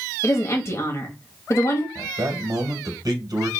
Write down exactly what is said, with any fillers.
It is an empty honor. For the one who... At that moment, the big door